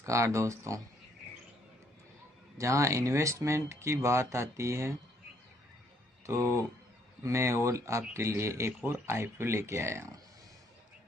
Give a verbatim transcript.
नमस्कार दोस्तों, जहाँ इन्वेस्टमेंट की बात आती है तो मैं और आपके लिए एक और आई पी ओ लेके आया हूँ।